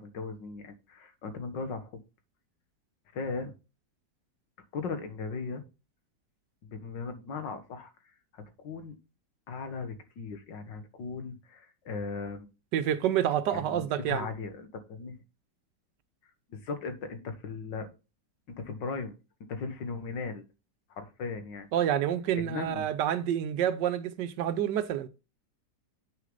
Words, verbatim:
متجوز مين يعني؟ لو انت متجوز عن حب، فالقدرة الإنجابية بمعنى أصح هتكون أعلى بكتير، يعني هتكون آه في في قمة عطائها يعني قصدك نسبتها يعني. عالية. انت فاهمني؟ بالظبط. انت انت في ال... انت في البرايم، انت في الفينومينال حرفيا يعني. اه يعني ممكن آه، انما يبقى عندي انجاب وانا جسمي مش معدول مثلا.